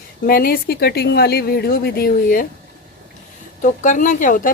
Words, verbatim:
मैंने इसकी कटिंग वाली वीडियो भी दी हुई है। तो करना क्या होता है,